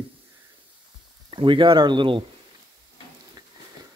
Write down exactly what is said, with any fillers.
We got our little